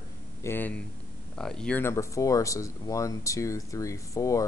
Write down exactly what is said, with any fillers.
in uh, year number four, so one, two, three, four,